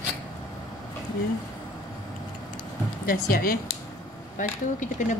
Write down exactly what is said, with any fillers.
Ya. Dah siap ya. Lepas tu kita kena